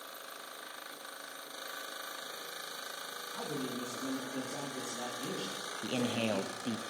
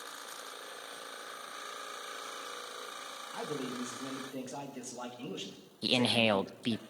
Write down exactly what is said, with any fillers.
I believe this is doing things I dislike usually. He inhaled deeply.